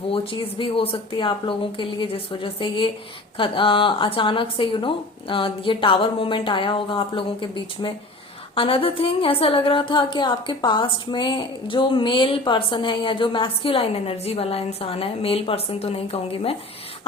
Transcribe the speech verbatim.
वो चीज भी हो सकती है आप लोगों के लिए, जिस वजह से ये खत, आ, अचानक से यू नो ये टावर मोमेंट आया होगा आप लोगों के बीच में। अनदर थिंग, ऐसा लग रहा था कि आपके पास्ट में जो मेल पर्सन है या जो मैस्कुलाइन एनर्जी वाला इंसान है, मेल पर्सन तो नहीं कहूंगी मैं,